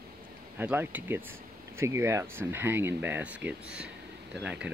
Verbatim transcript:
I'd like to get figure out some hanging baskets that I could